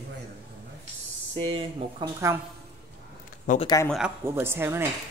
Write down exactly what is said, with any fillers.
C một không không. Một cái cây mở ốc của Vercel nữa nè.